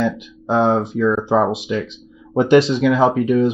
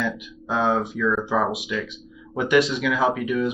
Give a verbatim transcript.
of your throttle sticks. What this is going to help you do is